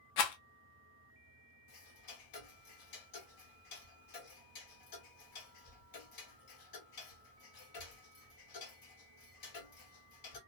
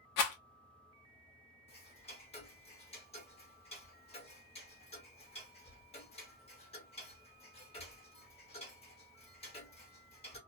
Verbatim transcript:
(no speech)